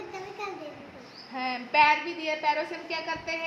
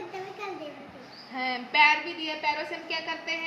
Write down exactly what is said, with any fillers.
हाँ, पैर भी दिए, पैरों से हम क्या करते हैं?